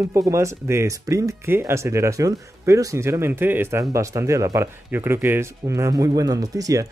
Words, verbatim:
un poco más de sprint que aceleración, pero sinceramente están bastante a la par. Yo creo que es una muy buena noticia.